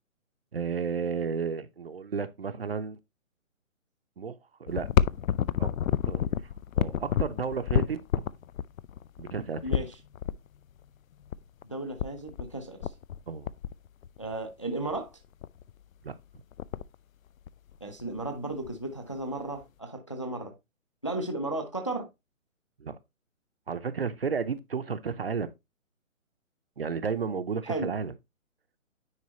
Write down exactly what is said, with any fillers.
آآ نقول لك مثلًا مُخ لأ، أكتر آه، أكتر دولة فازت بكأس آسيا. ماشي. دولة فازت بكأس آسيا. آه. آآ الإمارات؟ لأ. أصل الإمارات برضه كسبتها كذا مرّة، آخر كذا مرّة. لأ مش الإمارات، قطر؟ لأ. على فكرة الفرقة دي بتوصل كأس عالم. يعني دايمًا موجودة في كأس حلو. العالم.